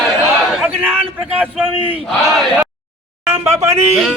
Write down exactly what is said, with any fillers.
અજ્ઞાન પ્રકાશ સ્વામી રામ બાપાની